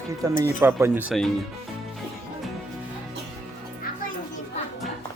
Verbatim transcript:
Kita na yung papa niyo sa inyo.